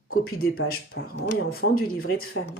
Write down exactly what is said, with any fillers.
Copie des pages parents et enfants du livret de famille.